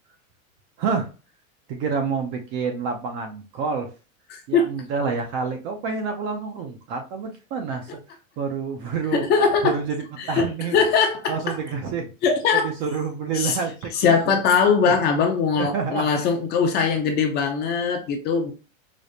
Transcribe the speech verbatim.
Hah, dikira mau bikin lapangan golf. Ya enggak lah ya kali. Kau pengen aku langsung rungkat apa gimana? Baru baru baru jadi petani langsung dikasih disuruh beli lasik. Siapa tahu bang, abang mau, mau langsung ke usaha yang gede banget gitu.